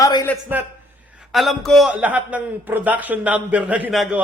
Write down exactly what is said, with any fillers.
Alright, let's not. Alam ko lahat ng production number na ginagawa